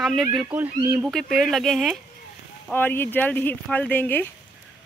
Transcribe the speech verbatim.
सामने बिल्कुल नींबू के पेड़ लगे हैं और ये जल्द ही फल देंगे